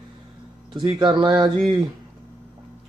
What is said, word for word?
ਤੁਸੀਂ ਕਰਨਾ ਆ ਜੀ